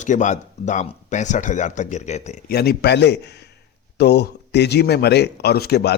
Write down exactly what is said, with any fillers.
उसके बाद दाम पैंसठ हज़ार तक गिर गए थे। यानी पहले तो तेजी में मरे और उसके बाद